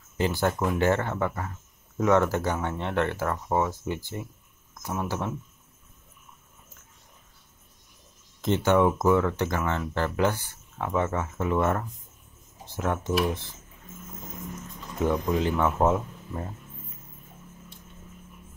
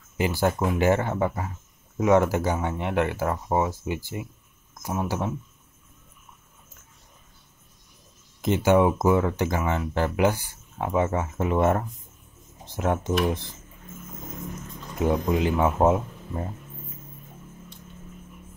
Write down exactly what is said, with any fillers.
pin sekunder apakah keluar tegangannya dari trafo switching teman-teman. Kita ukur tegangan P plus apakah keluar seratus dua puluh lima volt ya.